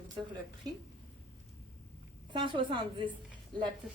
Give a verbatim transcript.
dire le prix. cent soixante-dix la petite